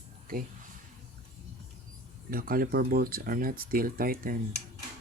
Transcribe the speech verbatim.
Okay. The caliper bolts are not still tightened.